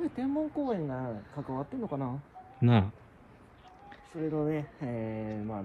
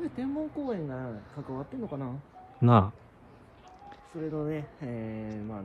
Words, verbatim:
天文公園が関わってんのかな。なあ。それのね、えー、まあ